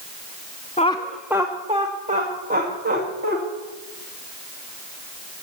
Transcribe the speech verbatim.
(no speech)